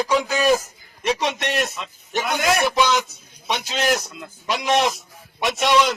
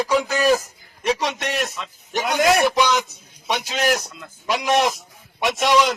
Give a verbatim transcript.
एकोणतीस एकोणतीस एकोणतीस पाच पंचवीस पन्नास पंचावन्न